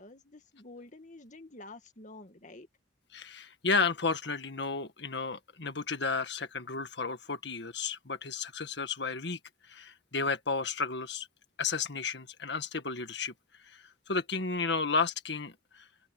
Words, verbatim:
This golden age didn't last long, right? Yeah, unfortunately, no, you know, Nebuchadnezzar the second ruled for over forty years, but his successors were weak. They were power struggles, assassinations, and unstable leadership. So the king, you know, last king